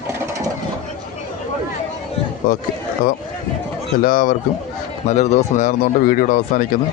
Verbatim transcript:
Okay, അപ്പം എല്ലാവർക്കും നല്ലൊരു ദിവസം നേർന്നുകൊണ്ട് വീഡിയോയുടെ അവസാനിക്കുന്നു.